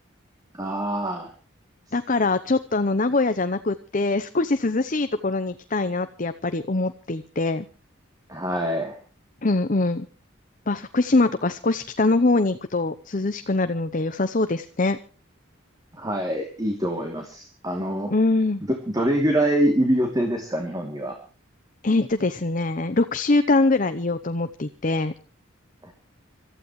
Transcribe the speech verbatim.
あだからちょっとあの名古屋じゃなくって少し涼しいところに行きたいなってやっぱり思っていて、あ、はい。うんうん。まあ、福島とか少し北の方に行くと涼しくなるので良さそうですね。はい、いいと思います。あうの、ん。ど、どれぐらいいる予定ですか、日本には。えーっとですね、ろくしゅうかんぐらいいようと思っていて、